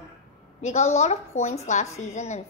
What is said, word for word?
We got a lot of points last season and